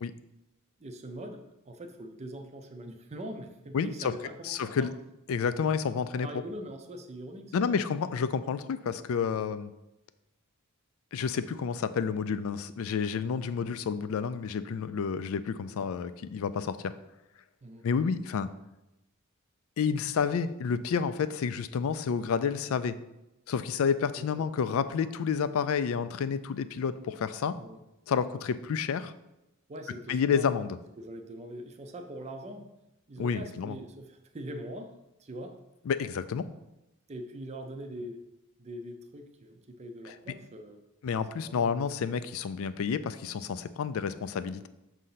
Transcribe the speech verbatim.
Oui. Et ce mode, en fait, faut le désenclencher manuellement, mais mais Oui, ça sauf que démarre quand même, sauf que l enfin exactement, ils sont pas c'est entraînés pas pour. rigolo, mais en soi, c'est ironique, Non, non, mais je c'est comprends je comprends le truc parce que, hem, je sais plus comment s'appelle le module, mince. J'ai j'ai le nom du module sur le bout de la langue, mais j'ai plus le le je l'ai plus comme ça, heu, qui il va pas sortir. mmh mh. Mais oui, oui, enfin et il savait. Le pire, en fait, c'est que justement, c'est au Gradel savait. Sauf qu'il savait pertinemment que rappeler tous les appareils et entraîner tous les pilotes pour faire ça, Mmh. ça leur coûterait plus cher Ouais, que de c'est payer les quasiment amendes. ce que j'allais te demander. Ils font ça pour l'argent? Ils ont qu'à Oui, se payer se clairement. faire payer moins, tu vois? Beh, exactement. Et puis leur donner des des des trucs qui qu'ils payent de leur poche, Mais heu, mais en ça plus, normalement, ces mecs, ils sont bien payés parce qu'ils sont censés prendre des responsabilités.